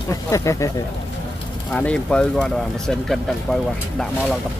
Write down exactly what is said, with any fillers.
anh em bơi qua rồi mà xem kênh tầng bơi qua đã mau lần tập